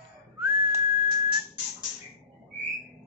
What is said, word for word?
(no speech)